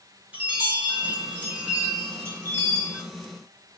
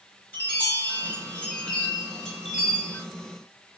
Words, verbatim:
(no speech)